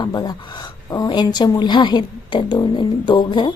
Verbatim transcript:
बघा यांच्या मुलं आहेत त्या दोन दोघं